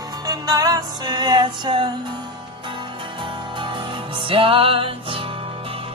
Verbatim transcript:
на рассвете. Сядь